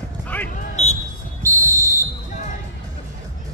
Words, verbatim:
(no speech)